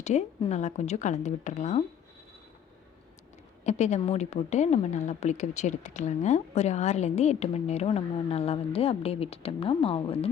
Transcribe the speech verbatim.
நல்லா கொஞ்சம் கலந்து விட்டுறலாம். இப்போ இதை மூடி போட்டு நம்ம நல்லா புளிக்க வச்சு எடுத்துக்கலாங்க. ஒரு ஆறுலேருந்து எட்டு மணி நேரம் நம்ம நல்லா வந்து அப்படியே விட்டுட்டோம்னா மாவு வந்து